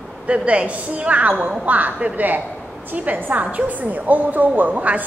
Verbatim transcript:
对不对？希腊文化，对不对？基本上就是你欧洲文化。